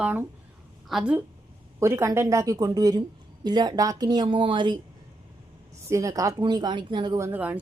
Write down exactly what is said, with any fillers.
കാണും, അത് ഒരു കണ്ടൻ്റാക്കി കൊണ്ടുവരും. ഇല്ല ഡാക്കിനി അമ്മമാർ ചില കാർട്ടൂണിൽ കാണിക്കുന്നതൊക്കെ വന്ന് കാണിച്ചു